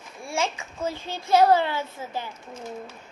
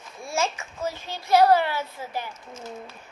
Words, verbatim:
لك kulfi flavour असतं त्यात.